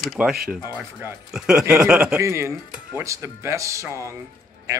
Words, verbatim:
The question. Oh, I forgot. In your opinion, what's the best song